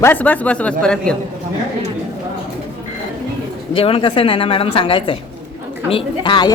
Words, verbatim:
बस बस बस बस परत घेऊ. जेवण कसं नाही ना मॅडम सांगायचं आहे मी. हां